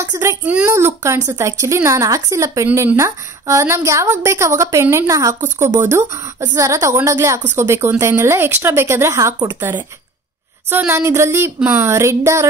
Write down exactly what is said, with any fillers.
ಹಾಕ್ಸಿದ್ರೆ ಇನ್ನೂ ಲುಕ್ ಕಾಣಿಸುತ್ತೆ. ಆಕ್ಚುಲಿ ನಾನು ಹಾಕ್ಸಿಲ್ಲ ಪೆಂಡೆಂಟ್ ನ. ನಮ್ಗೆ ಯಾವಾಗ ಬೇಕು ಅವಾಗ ಪೆಂಡೆಂಟ್ ನ ಹಾಕಿಸ್ಕೋಬಹುದು. ಸರ ತಗೊಂಡಾಗ್ಲೇ ಹಾಕಿಸ್ಕೋಬೇಕು ಅಂತ ಏನಿಲ್ಲ, ಎಕ್ಸ್ಟ್ರಾ ಬೇಕಾದ್ರೆ ಹಾಕೊಡ್ತಾರೆ. ಸೊ ನಾನು ಇದರಲ್ಲಿ ರೆಡ್